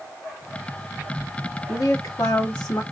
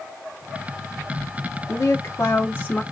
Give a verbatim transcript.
Clear clouds